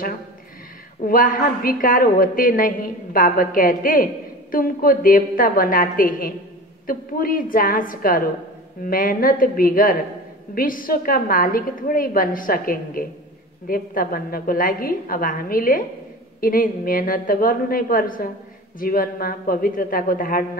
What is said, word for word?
वहाँ विकार होते नहीं। बाबा कहते तुमको देवता बनाते हैं तो पूरी जांच करो, मेहनत बिगर विश्व का मालिक थोड़े बन सकेंगे। देवता बन्नको लागि अब हामीले यिनै मेहनत त गर्नु नै पर्छ। जीवनमा पवित्रताको धारणा